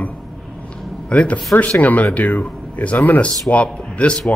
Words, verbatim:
I think the first thing I'm going to do is I'm going to swap this one